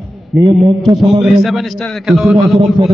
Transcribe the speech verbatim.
এই মঞ্চ সমাবেশ সেভেন স্টারের খেলোয়াড় ভালো বল